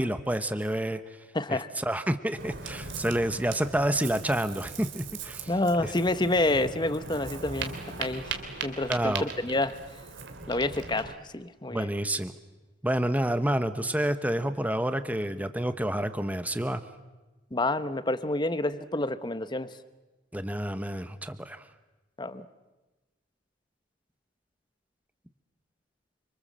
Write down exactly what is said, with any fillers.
pues se le ve, eh, sabe, se le, ya se está deshilachando. No, sí me, sí me, sí me gustan así también. Ahí, mientras está ah, entretenida, la voy a checar. Sí, muy bien. Buenísimo. Bueno, nada, hermano, entonces te dejo por ahora que ya tengo que bajar a comer, ¿sí va? Va, me parece muy bien y gracias por las recomendaciones. De nada, man. Chao, pues. Chao, man.